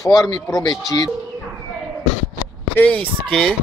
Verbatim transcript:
Conforme prometido, eis que